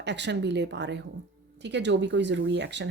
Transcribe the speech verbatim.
action भी ले पा रहे हो, ठीक है, जो भी कोई ज़रूरी एक्शन